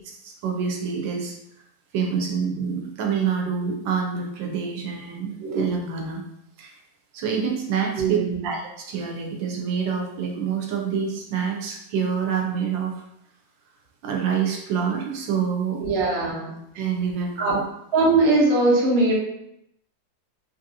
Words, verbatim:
Obviously, it is famous in Tamil Nadu, Andhra Pradesh, and Telangana. So even snacks feel balanced here. Like it is made of like most of these snacks here are made of uh, rice flour. So Yeah. and even Appam is also made